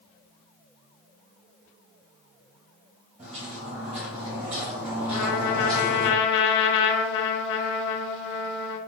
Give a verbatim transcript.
(no speech)